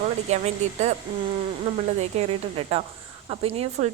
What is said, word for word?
അടിക്കാൻ വേണ്ടിയിട്ട് നമ്മളിത് കയറിയിട്ടുണ്ട് കേട്ടോ. അപ്പോൾ ഇനി ഫുൾ